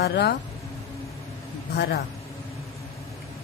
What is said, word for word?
हरा भरा।